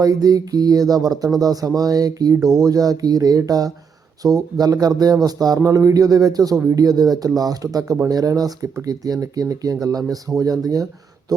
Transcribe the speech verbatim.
ਦਵਾਈ ਦੀ ਕੀ ਇਹਦਾ ਵਰਤਣ ਦਾ ਸਮਾਂ ਹੈ, ਕੀ ਡੋਜ਼ ਆ, ਕੀ ਰੇਟ ਆ। ਸੋ ਗੱਲ ਕਰਦੇ ਹਾਂ ਵਿਸਤਾਰ ਨਾਲ ਵੀਡੀਓ ਦੇ ਵਿੱਚ। ਸੋ ਵੀਡੀਓ ਦੇ ਵਿੱਚ ਲਾਸਟ ਤੱਕ ਬਣੇ ਰਹਿਣਾ, ਸਕਿਪ ਕੀਤੀਆਂ ਨਿੱਕੀਆਂ ਨਿੱਕੀਆਂ ਗੱਲਾਂ ਮਿਸ ਹੋ ਜਾਂਦੀਆਂ। ਤੋ